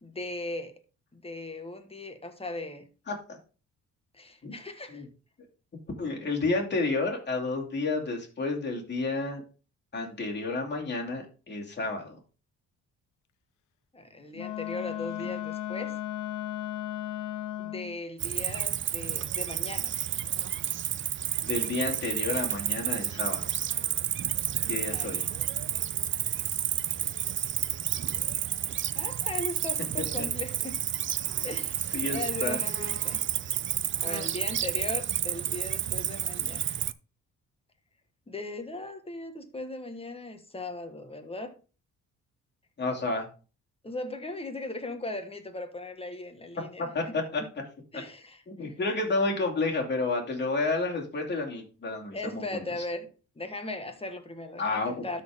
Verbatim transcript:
de, de un día, o sea, de... El día anterior a dos días después del día anterior a mañana es sábado. El día anterior a dos días después del día de, de mañana. Del día anterior a mañana es sábado. ¿Qué día es hoy? Ah, eso está súper complejo. Sí, está. El día anterior del día después de mañana. De dos días después de mañana es sábado, ¿verdad? No, sábado. O sea, ¿por qué me dijiste que trajera un cuadernito para ponerle ahí en la línea? Creo que está muy compleja, pero te lo voy a dar la respuesta y la, la analizamos. Espérate, juntos. A ver, déjame hacerlo primero. Ah,